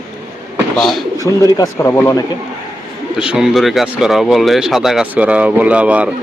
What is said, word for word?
বা সুন্দরী কাজ করা বলে অনেকে, সুন্দরী কাজ করা বলে, সাদা কাজ করা বলে, আবার